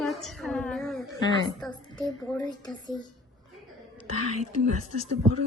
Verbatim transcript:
আচ্ছা হ্যাঁ আস্তে আস্তে বড় হইতাছি তাই তুমি আস্তে আস্তে বড়